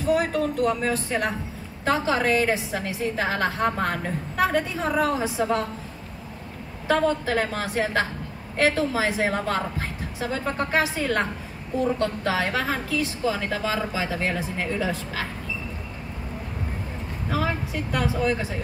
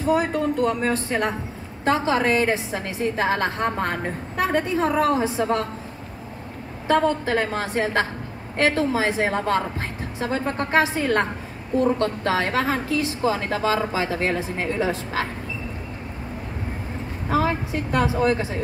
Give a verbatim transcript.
Voi tuntua myös siellä takareidessä, niin siitä älä hämäänny. Lähdet ihan rauhassa vaan tavoittelemaan sieltä etumaiseilla varpaita. Sä voit vaikka käsillä kurkottaa ja vähän kiskoa niitä varpaita vielä sinne ylöspäin. Noin, sit taas oikaise